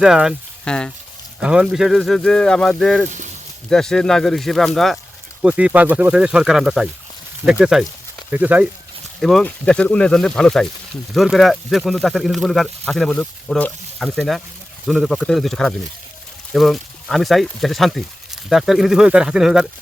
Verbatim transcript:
জান হ্যাঁ এখন বিষয়টা হচ্ছে যে আমাদের দেশের নাগরিক হিসেবে আমরা প্রতি পাঁচ বছর বছরে সরকার আমরা চাই দেখতে চাই দেখতে চাই এবং দেশের উন্নয়নের ভালো চাই জোর করে যে কোনো ডাক্তার ইংরেজি বলুক আর হাসিনা বলুক ওটা আমি চাই না জনগণের পক্ষ থেকে দুটো খারাপ জিনিস এবং আমি চাই দেশের শান্তি ডাক্তার ইংরেজি হোক আর হাসিনা হোক আর